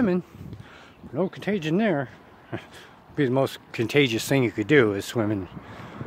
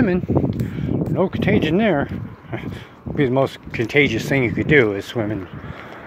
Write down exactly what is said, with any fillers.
No contagion there. Be the most contagious thing you could do is swim in